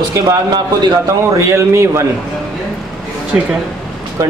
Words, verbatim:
उसके बाद मैं आपको दिखाता हूँ रियलमी वन। ठीक है।